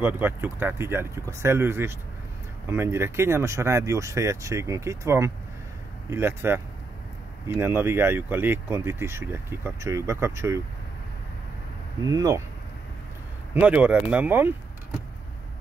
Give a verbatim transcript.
Hallgatjuk, tehát így állítjuk a szellőzést, amennyire kényelmes. A rádiós fejegységünk itt van, illetve innen navigáljuk a légkondit is, ugye kikapcsoljuk, bekapcsoljuk. No, nagyon rendben van.